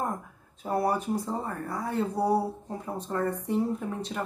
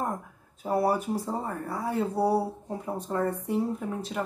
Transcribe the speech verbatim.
Ah, tirar um ótimo celular. Ah, eu vou comprar um celular assim pra mim tirar